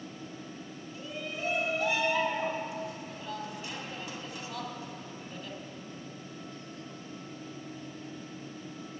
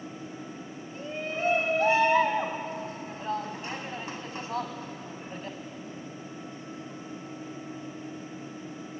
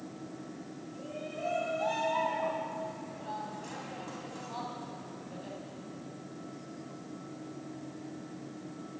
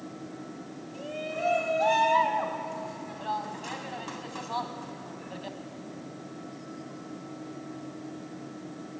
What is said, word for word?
(no speech)